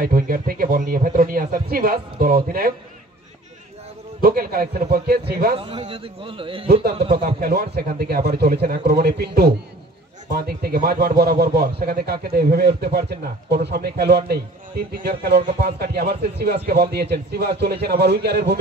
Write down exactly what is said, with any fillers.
right winger থেকে বল নিয়ে ভেতরে নিয়ে আসার শ্রীবাস দল অধিনায়ক লোকাল কালেকশনের পক্ষে শ্রীবাস দুর্দান্ত প্রতাপ খেলোয়াড় সেখান থেকে আবার চলেছেন আক্রমণে পিন্টু বাঁ দিক থেকে মাঝমাঠ বরাবর বল সেখান থেকে কাকে দেবে ভেবে উঠতে পারছেন না কোনো সামনে খেলোয়াড় নেই তিন তিনজন খেলোয়াড়কে পাস কাটিয়ে আবার শ্রীবাসকে বল দিয়েছেন শ্রীবাস চলেছেন আবার উইঙ্গারের